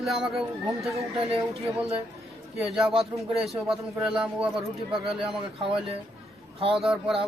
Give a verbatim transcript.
আমাকে ঘুম থেকে উঠাইলে উঠিয়ে বললে কি যা বাথরুম করে এসো, বাথরুম করে এলাম। ও আবার রুটি পাকালে আমাকে খাওয়াইলে, খাওয়া দাওয়ার পর